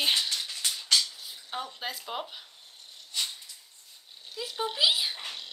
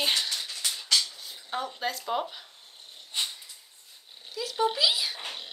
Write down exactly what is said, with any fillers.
Oh, there's Bob. There's Bobby.